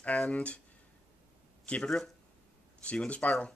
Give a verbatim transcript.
and keep it real. See you in the spiral.